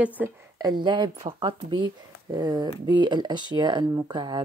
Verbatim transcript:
اللعب فقط بالأشياء المكعبة.